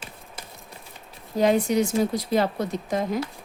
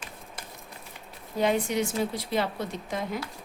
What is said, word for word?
या इस सीरीज़ में कुछ भी आपको दिखता है